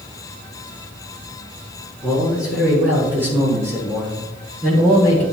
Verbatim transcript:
All is very well at this moment, said Morton. Then all make